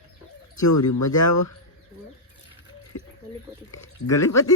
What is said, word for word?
કેવું રહ્યું? મજા આવે? ગણપતિ